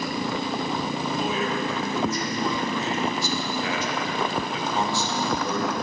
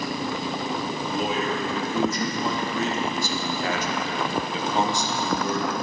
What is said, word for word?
Lawyer and Hoosier Park Readings, Patrick, the Thompson and Bernard